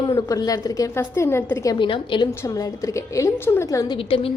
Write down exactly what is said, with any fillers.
மூணு பொருள் எடுத்திருக்கேன். ஃபஸ்ட்டு என்ன எடுத்திருக்கேன் அப்படின்னா எலுமிச்சம்பழம் எடுத்திருக்கேன். எலுமிச்சம்பழத்தில் வந்து விட்டமின்